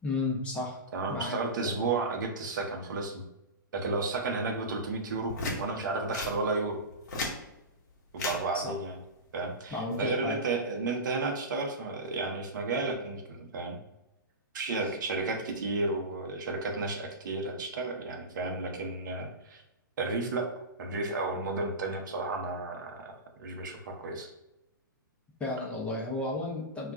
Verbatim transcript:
امم صح تمام، معاك. اشتغلت اسبوع جبت السكن خلصنا. لكن لو السكن هناك ب تلتمية يورو وانا مش عارف ادخل ولا يورو، يبقى اربع سنين صح. يعني، فاهم. ما هو ده غير ان انت بقى. ان انت هنا هتشتغل في م- يعني في مجالك ممكن، فاهم. في شركات كتير وشركات ناشئة كتير هتشتغل يعني، فاهم. لكن الريف لا، الريف او المدن التانية بصراحة انا مش بشوفها كويسة. فعلا والله، هو عموما طب